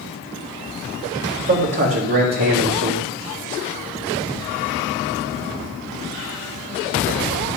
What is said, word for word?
Felt the touch of Greg's hand.